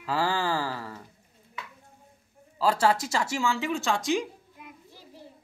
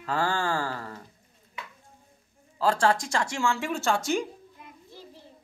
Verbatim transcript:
हाँ और चाची चाची मानते हो चाची